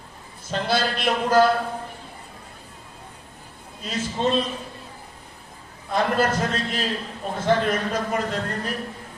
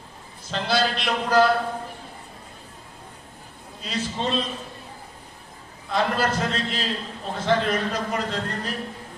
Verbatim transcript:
సంగారెడ్డిలో కూడా ఈ స్కూల్ యానివర్సరీకి ఒకసారి వెళ్ళడం కూడా జరిగింది.